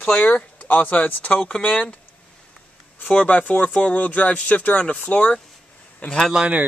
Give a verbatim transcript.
player. Also has tow command. four by four four-wheel drive shifter on the floor. And headliner